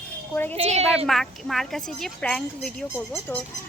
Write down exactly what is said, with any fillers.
করে গেছি। এবার মা মার কাছে গিয়ে প্র্যাঙ্ক ভিডিও করব। তো